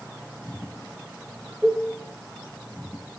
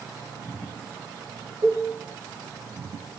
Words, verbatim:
(no speech)